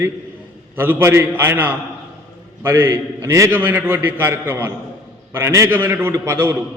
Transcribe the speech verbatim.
తదుపరి ఆయన మరి అనేకమైనటువంటి కార్యక్రమాలు, మరి అనేకమైనటువంటి పదవులు